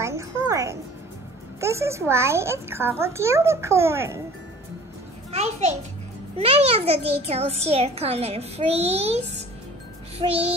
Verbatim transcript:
one horn. This is why it's called unicorn. I think many of the details here come in freeze, freeze,